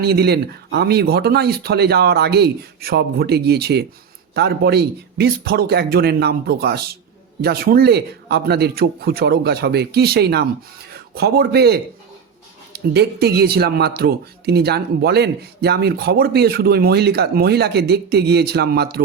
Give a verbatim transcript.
জানিয়ে দিলেন, আমি ঘটনাস্থলে যাওয়ার আগেই সব ঘটে গিয়েছে। তারপরেই বিস্ফোরক একজনের নাম প্রকাশ, যা শুনলে আপনাদের চক্ষু চড়ক গাছ হবে। কি সেই নাম? খবর পেয়ে দেখতে গিয়েছিলাম মাত্র। তিনি জান বলেন যে আমি খবর পেয়ে শুধু ওই মহিলিকা মহিলাকে দেখতে গিয়েছিলাম মাত্র।